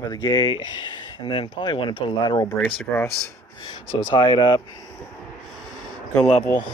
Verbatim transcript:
by the gate, and then probably want to put a lateral brace across. So tie it up, go level,